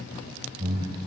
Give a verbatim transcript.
(no speech)